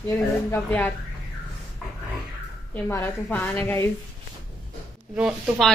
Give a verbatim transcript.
ये इनका प्यार, ये हमारा तूफान है गाइस। तूफान